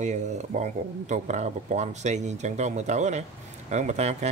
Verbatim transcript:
bong phụ tụt ra một con xe nhìn chẳng đâu mà tấu này ở mà tam